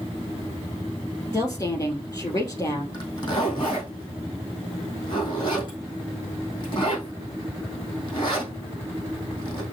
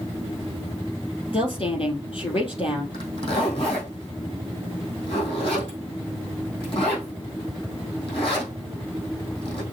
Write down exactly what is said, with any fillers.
Still standing, she reached down.